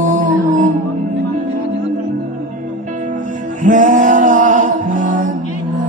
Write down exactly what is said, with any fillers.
relakan